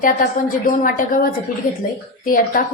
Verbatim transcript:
त्यात आपण जे दोन वाट्या गव्हाचं पीठ घेतलंय ते यात टाकू.